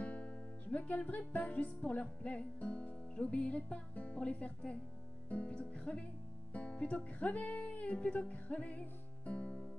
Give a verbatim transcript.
Je me calmerai pas juste pour leur plaire, j'obéirai pas pour les faire taire. Plutôt crever, plutôt crever, plutôt crever.